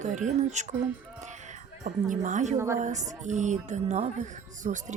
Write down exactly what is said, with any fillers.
сторіночку. Обнімаю вас і до нових зустрічей.